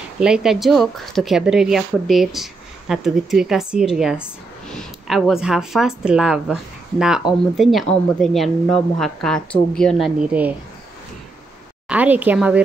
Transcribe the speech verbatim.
Like a joke, tukiambĩrĩria kudate na tugituĩka serious. I was her first love, na o muthenya o muthenya no muhaka tungionanire. Arĩkia mawĩra